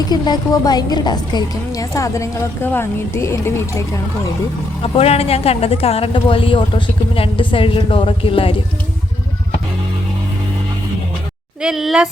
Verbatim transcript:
Cake ഉണ്ടാക്കുമ്പോൾ ഭയങ്കര task ആയിരിക്കും. ഞാൻ സാധനങ്ങളൊക്കെ വാങ്ങിയിട്ട് എൻ്റെ വീട്ടിലേക്കാണ് പോയത്. അപ്പോഴാണ് ഞാൻ കണ്ടത് കാറിൻ്റെ പോലെ ഈ ഓട്ടോറിക്ഷയ്ക്കും രണ്ട് സൈഡിലും ഡോറൊക്കെ ഉള്ള കാര്യം. എല്ലാ